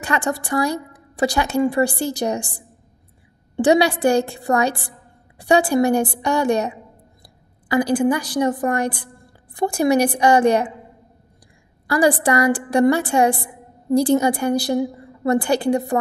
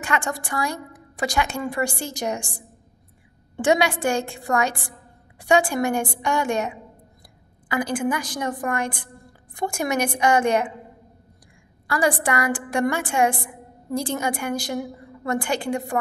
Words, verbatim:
cut-off time for check-in procedures. Domestic flights thirty minutes earlier, and international flights forty minutes earlier. Understand the matters needing attention when taking the flight.